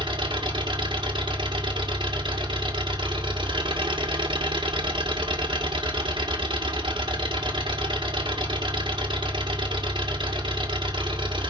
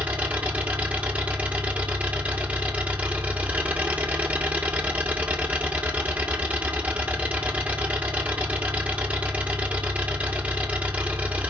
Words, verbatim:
(no speech)